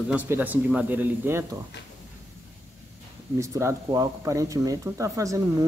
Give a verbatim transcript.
Joguei uns pedacinhos de madeira ali dentro, ó. Misturado com álcool, aparentemente não tá fazendo muito.